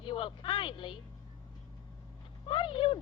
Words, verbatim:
You will kindly... What are you